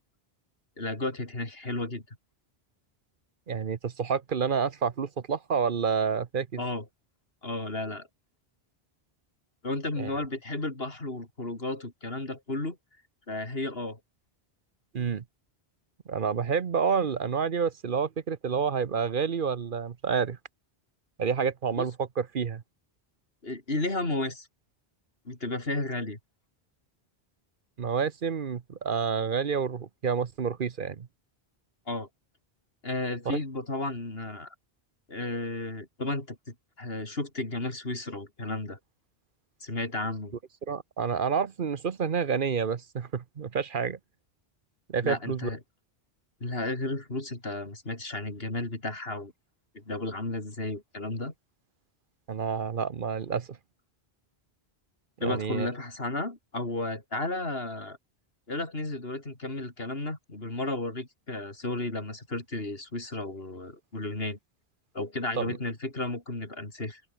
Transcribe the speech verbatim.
الأجواء كانت هناك حلوة جدا. يعني تستحق ان انا ادفع فلوس واطلعها ولا فاكس؟ اه. اه، لا لا. لو انت من النوع يعني اللي بتحب البحر والخروجات والكلام ده كله، فهي اه. امم انا بحب اه الانواع دي، بس اللي هو فكره اللي هو هيبقى غالي ولا مش عارف. دي حاجات عمال بص، بفكر فيها. ليها مواسم بتبقى فيها غالية. مواسم بتبقى غاليه وفيها مواسم رخيصه يعني. اه. آه، طيب. في طبعا. آه طبعا انت بتت... شفت جمال سويسرا والكلام ده، سمعت عنه. سويسرا، انا انا عارف ان سويسرا هنا غنيه بس ما فيهاش حاجه، لا فيها لا فلوس انت، بس. لا غير الفلوس، انت ما سمعتش عن الجمال بتاعها والدولة عاملة ازاي والكلام ده. انا لا، ما للاسف. يبقى ادخل يعني نبحث عنها او تعالى. ايه رأيك ننزل دلوقتي نكمل كلامنا، وبالمرة اوريك آه، صوري لما سافرت سويسرا و- واليونان. لو كده طب عجبتنا الفكرة، ممكن نبقى نسافر.